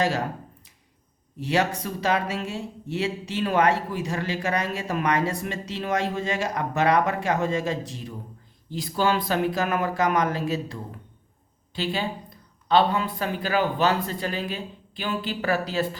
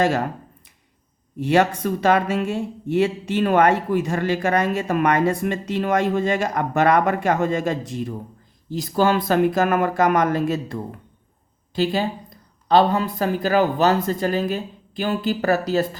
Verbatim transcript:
जाएगा यक्स उतार देंगे, ये तीन वाई को इधर लेकर आएंगे तो माइनस में तीन वाई हो जाएगा। अब बराबर क्या हो जाएगा जीरो, इसको हम समीकरण नंबर का मान लेंगे दो। ठीक है, अब हम समीकरण वन से चलेंगे क्योंकि प्रतिस्थापन